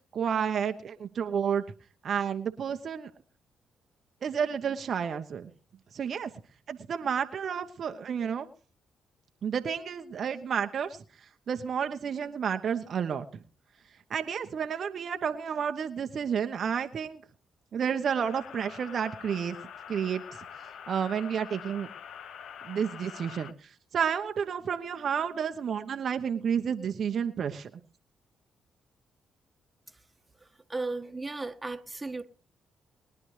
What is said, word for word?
quiet, introvert, and the person is a little shy as well. So yes, it's the matter of uh, you know the thing is uh, it matters. The small decisions matters a lot. And yes, whenever we are talking about this decision, I think there is a lot of pressure that creates creates uh, when we are taking this decision. So I want to know from you, how does modern life increases decision pressure? Uh, yeah, absolutely.